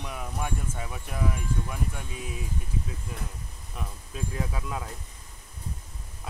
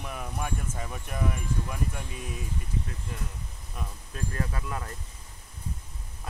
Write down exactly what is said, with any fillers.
महाजन साहेबाच्या हिशोबानेच आम्ही त्याची प्रक्रिया करणार आहे.